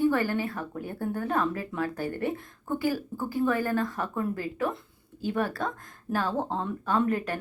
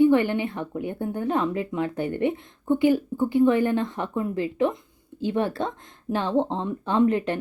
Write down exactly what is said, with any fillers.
Cooking ಆಯಿಲನ್ನೇ ಹಾಕ್ಕೊಳ್ಳಿ, ಯಾಕಂತಂದರೆ omelette ಮಾಡ್ತಾಯಿದ್ದೀವಿ. ಕುಕ್ಕಿಲ್ ಕುಕ್ಕಿಂಗ್ ಆಯಿಲನ್ನು ಹಾಕ್ಕೊಂಡ್ಬಿಟ್ಟು ಇವಾಗ ನಾವು ಆಮ್ ಆಮ್ಲೆಟನ್ನು